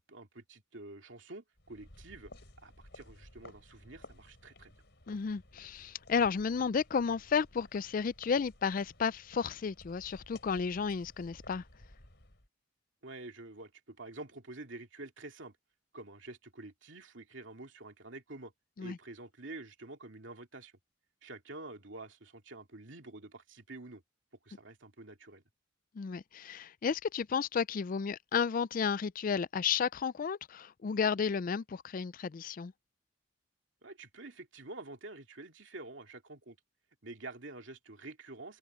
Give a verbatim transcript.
un petite, heu, chanson collective à partir justement d'un souvenir, ça marche très, très bien. Mmh mh. Et alors je me demandais comment faire pour que ces rituels, ils paraissent pas forcés, tu vois? Surtout quand les gens, ils se connaissent pas. Ouais, je vois. Tu peux par exemple proposer des rituels très simples, comme un geste collectif ou écrire un mot sur un carnet commun, et Ouais. présente-les justement comme une invitation. Chacun euh, doit se sentir un peu libre de participer ou non, pour que ça reste un peu naturel. Mmh, ouais. Et est-ce que tu penses, toi, qu'il vaut mieux inventer un rituel à chaque rencontre ou garder le même pour créer une tradition? Ouais, tu peux effectivement inventer un rituel différent à chaque rencontre, mais garder un geste récurrent,